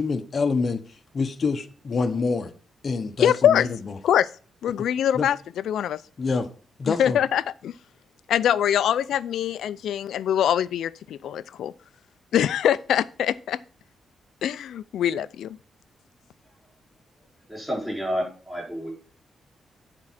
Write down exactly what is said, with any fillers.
human element, we still want more. And that's yeah, of course, inevitable. Of course. We're greedy little bastards, every one of us. Yeah, definitely. And don't worry, you'll always have me and Jing, and we will always be your two people. It's cool. We love you. There's something I, I've always